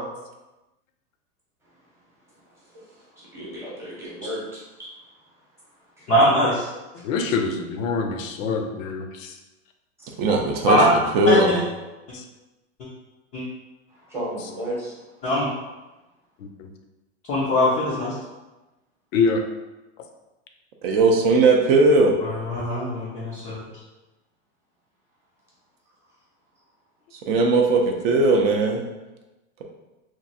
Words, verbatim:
Mama's. This shit is annoying as fuck, bro. We don't even touch the pill. No. twenty-four hour fitness nice. Yeah. Hey, yo, swing that pill. Swing that motherfucking pill, man.